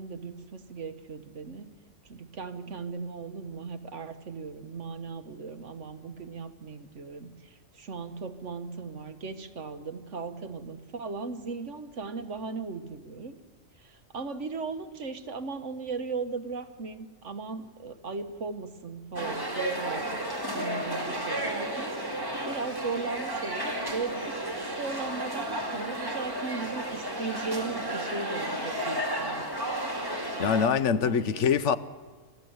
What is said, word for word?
de dürtmesi gerekiyordu beni. Çünkü kendi kendime oldum mu hep erteliyorum, mana buluyorum. Aman bugün yapmayayım diyorum. Şu an toplantım var, geç kaldım, kalkamadım falan. Zilyon tane bahane uyduruyorum. Ama biri olunca işte aman onu yarı yolda bırakmayayım, aman ayıp olmasın falan. Biraz zorlanmış oluyor. Zorlanmadan sonra düzeltmemizi isteyeceğimiz bir şey yok. Yani aynen tabii ki keyif al.